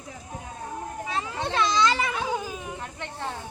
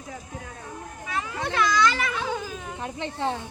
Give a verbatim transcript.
కడుపులో ఇట్లా